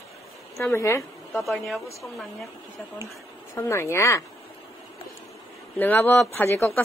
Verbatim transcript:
Sama ya? Totonya apa somnanya bisa tuh. Somnanya? Neng apa 바지 꺾다